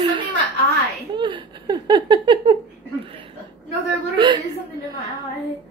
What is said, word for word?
Something in my eye. No, there literally is something in my eye.